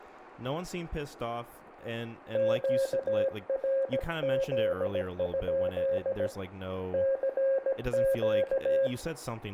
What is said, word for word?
No one seemed pissed off, and and like you like, like you kind of mentioned it earlier a little bit when it, it there's like no, it doesn't feel like you said something